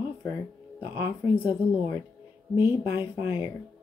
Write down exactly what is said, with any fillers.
offer the offerings of the Lord, made by fire,